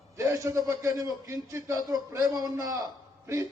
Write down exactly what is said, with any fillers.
ದೇಶದ ಬಗ್ಗೆ ನೀವು ಕಿಂಚಿತ್ತಾದ್ರೂ ಪ್ರೇಮವನ್ನ ಪ್ರೀತಿ